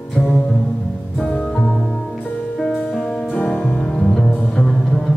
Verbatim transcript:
(no speech)